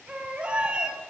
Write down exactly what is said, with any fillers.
(no speech)